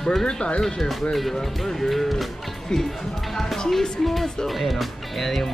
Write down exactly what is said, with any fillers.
Burger tayo, syempre, di ba? Burger. Cheese mo. So, ayan o. Ayan yung